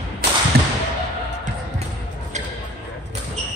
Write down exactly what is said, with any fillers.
(no speech)